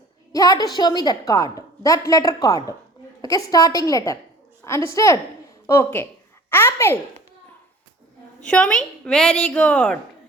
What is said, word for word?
You have to show me that card, that letter card. Okay, starting letter. Understood? Okay. Apple. Show me. Very good.